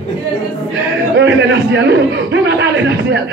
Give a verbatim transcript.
Oh, il est dans le ciel. Vous m'attendez dans le ciel.